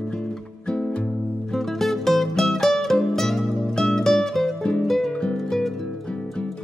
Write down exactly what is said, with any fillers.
(no speech)